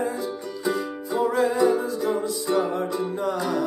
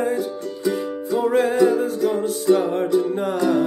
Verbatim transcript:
Forever's gonna start tonight.